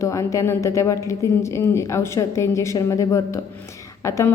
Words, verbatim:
आणि त्यानंतर त्या बाटलीत इंज औषध त्या इंजेक्शनमध्ये भरतो. आता